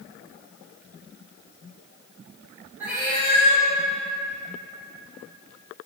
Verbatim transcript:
(no speech)